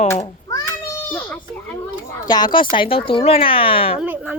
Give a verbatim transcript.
Chả có sánh tàu tú luôn à.